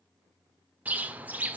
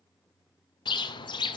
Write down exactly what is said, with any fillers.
(no speech)